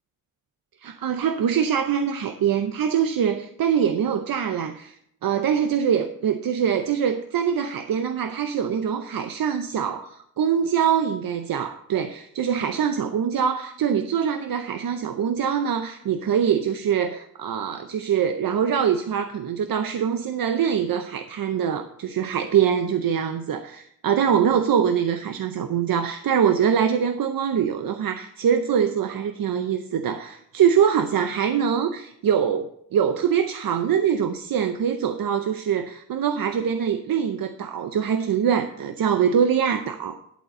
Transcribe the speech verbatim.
哦，它不是沙滩的海边，它就是但是也没有栅栏，呃，但是就是也呃，就是就是在那个海边的话，它是有那种海上小公交应该叫，对，就是海上小公交，就你坐上那个海上小公交呢，你可以就是呃，就是然后绕一圈儿，可能就到市中心的另一个海滩的，就是海边，就这样子。啊，但是我没有坐过那个海上小公交，但是我觉得来这边观光旅游的话，其实坐一坐还是挺有意思的。据说好像还能有有特别长的那种线，可以走到就是温哥华这边的另一个岛，就还挺远的，叫维多利亚岛。